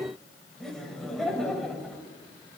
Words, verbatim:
(no speech)